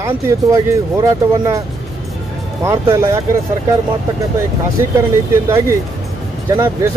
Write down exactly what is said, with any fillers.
ಶಾಂತಿಯುತವಾಗಿ ಹೋರಾಟವನ್ನು ಮಾಡ್ತಾ ಇಲ್ಲ. ಯಾಕಂದರೆ ಸರ್ಕಾರ ಮಾಡ್ತಕ್ಕಂಥ ಈ ಖಾಸಗೀಕರಣ ನೀತಿಯಿಂದಾಗಿ ಜನ ಬೇಸ